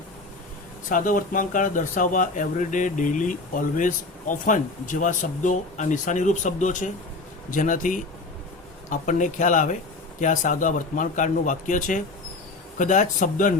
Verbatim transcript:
સાદો વર્તમાનકાળ દર્શાવવા every day, daily, always, often જેવા શબ્દો આ નિશાનીરૂપ શબ્દો છે, જેનાથી આપણને ખ્યાલ આવે કે આ સાદા વર્તમાનકાળનું વાક્ય છે. કદાચ શબ્દ